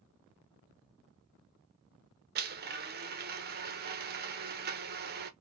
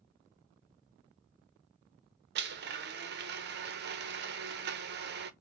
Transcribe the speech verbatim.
(no speech)